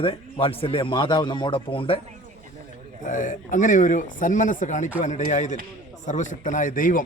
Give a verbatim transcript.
വാത്സല്യ മാതാവ് നമ്മോടൊപ്പം ഉണ്ട്. അങ്ങനെ ഒരു സന്മനസ് കാണിക്കുവാനിടയായതിൽ സർവശക്തനായ ദൈവം